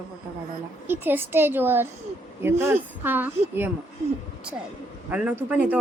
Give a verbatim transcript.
Photo काढायला इथे स्टेजवर येतोस? हा ये मग चल. अल्लो तू पण येतो?